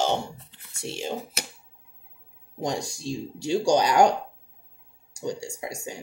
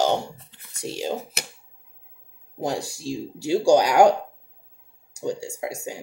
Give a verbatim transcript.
to you once you do go out with this person.